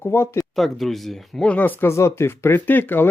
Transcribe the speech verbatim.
Так, друзі, можна сказати впритик, але